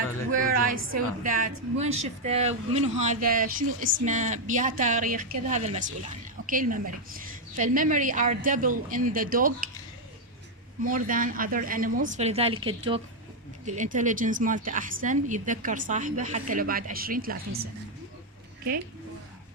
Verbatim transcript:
where I said that وين شفته منو هذا شنو اسمه بيها تاريخ كذا هذا المسؤول عنه. اوكي الميموري فالميموري are double in the dog more than other animals فلذلك الدوغ الانتليجنس مالته احسن يتذكر صاحبه حتى لو بعد عشرين ثلاثين سنة. اوكي